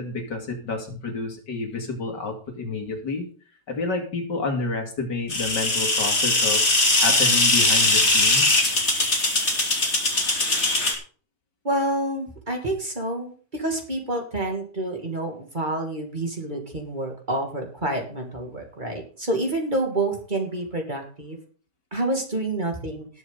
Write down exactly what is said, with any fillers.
because it doesn't produce a visible output immediately. I feel like people underestimate the mental process of happening behind the scenes. Well, I think so because people tend to, you know, value busy looking work over quiet mental work, right? So even though both can be productive, I was doing nothing